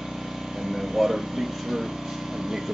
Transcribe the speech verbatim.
and the water leaked through underneath the